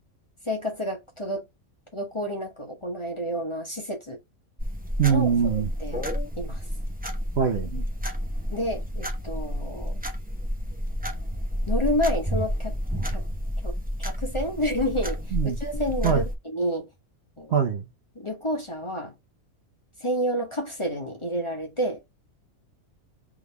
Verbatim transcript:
生活がとど滞りなく行えるような施設が揃っています。はい。で、えっと乗る前にその客客客船に宇宙船に乗る時に、はい、旅行者は専用のカプセルに入れられて、